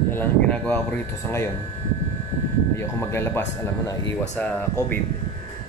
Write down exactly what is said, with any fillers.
Yan lang ang ginagawa ko rito sa ngayon. Hindi ako maglalabas, alam mo na, iwas sa COVID.